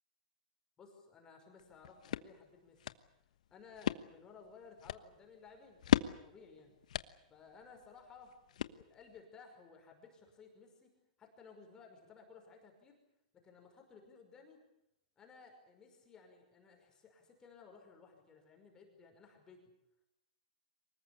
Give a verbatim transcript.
بص انا عشان بس اعرف انا ليه حبيت ميسي. انا من وانا صغير اتعرض قدامي اللاعبين طبيعي يعني، فانا صراحه قلبي ارتاح وحبيت شخصيه ميسي، حتى لو مش مش متابع كوره ساعتها كتير، لكن لما اتحطوا الاثنين قدامي انا ميسي يعني انا حسيت كده ان انا بروح له لوحدي كده، فاهمني؟ بقيت يعني انا حبيته.